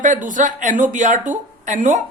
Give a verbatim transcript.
पे दूसरा N O B are to N O